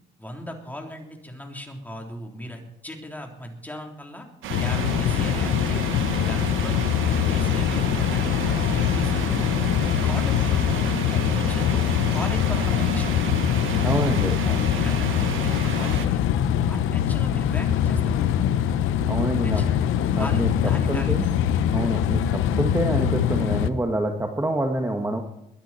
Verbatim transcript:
వంద కాల్లంటే చిన్న విషయం కాదు. మీరు అర్జెంట్‌గా మధ్యాహ్నం కల్లా యాభై చేసేయాలి. యాభై కాలేజ్ కాలేజ్ పక్కన టెన్షన్. అవునండి. ఆ టెన్షన్‌లో మీరు బ్యాంక్ చేస్తారు. అవునండి. నాకు టెన్షన్ నాకు దాని మీరు దానికి చెప్తుంటే దానికి అవును. మీరు చెప్తుంటేనే అనిపిస్తుంది గానీ, వాళ్ళలా చెప్పడం వల్లనేమో మనం